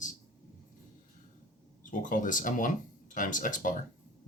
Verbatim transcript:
So we'll call this m one times x bar